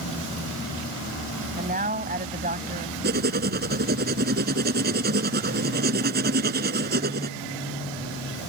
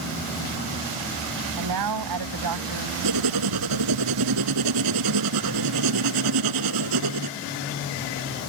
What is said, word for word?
And now, added the doctor.